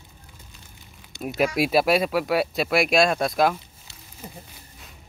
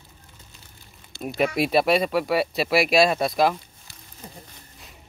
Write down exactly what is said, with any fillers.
Y te, y te se puede, se puede quedar atascado.